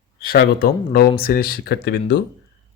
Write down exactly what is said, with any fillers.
স্বাগতম নবম শ্রেণীর শিক্ষার্থীবৃন্দু।